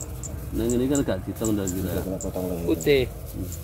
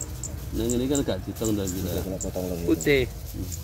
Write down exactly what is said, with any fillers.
Nah ini kan gak ditong lagi lah. Putih.